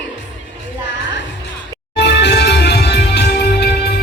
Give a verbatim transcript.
(no speech)